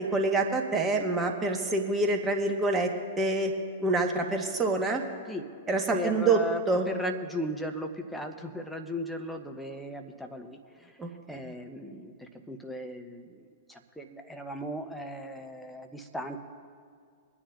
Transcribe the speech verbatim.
Collegata a te, ma per seguire, tra virgolette, "un'altra persona"? Sì, Era stato per per indotto? raggiungerlo più che altro, per raggiungerlo dove abitava lui. Okay. Ehm, perché appunto, ehm, diciamo che eravamo, ehm, distan